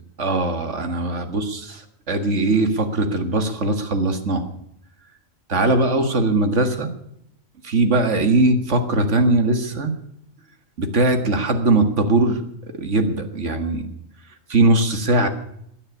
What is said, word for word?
اه انا بص، ادي ايه فقرة الباص خلاص خلصناها. تعالى بقى اوصل المدرسة، في بقى ايه فقرة تانية لسه بتاعت لحد ما الطابور يبدأ يعني، في نص ساعة